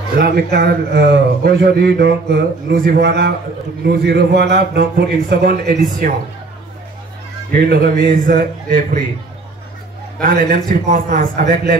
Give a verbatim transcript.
L'amicale euh, aujourd'hui, donc euh, nous y voilà, nous y revoilà donc pour une seconde édition d'une remise des prix. Dans les mêmes circonstances, avec les